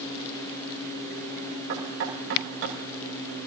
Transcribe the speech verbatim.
(no speech)